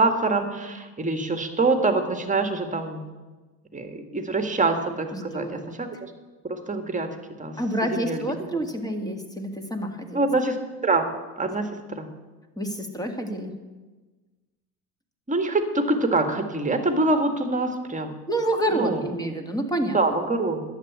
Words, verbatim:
сахаром или еще что-то, вот начинаешь уже там э, извращаться, так сказать. А сначала, конечно, просто с грядки, да, А с братья и сестры у земельки. тебя есть или ты сама Ну, ходила с одна ними? сестра, одна сестра. Вы с сестрой ходили? Ну, не хот только-то как ходили. Это было вот у нас прям, Ну, в огород, я ну, имею в виду, ну, да, понятно. в огород.